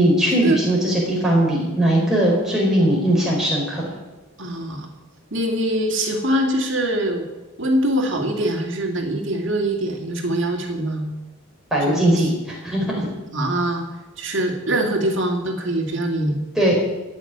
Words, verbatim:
你去旅行的这些地方里，哪一个最令你印象深刻？啊，你你喜欢就是温度好一点，还是冷一点、热一点？有什么要求吗？百无禁忌。啊，就是任何地方都可以，只要你对，